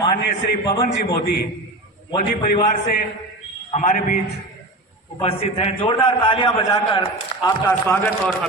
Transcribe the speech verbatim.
माननीय श्री पवन जी मोदी मोदी परिवार से हमारे बीच उपस्थित हैं। जोरदार तालियां बजाकर आपका स्वागत और